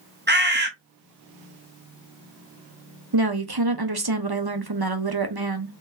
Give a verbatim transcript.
No, you cannot understand what I learned from that illiterate man.